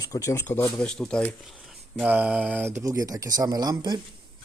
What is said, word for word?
ciężko dobrać tutaj e, drugie takie same lampy.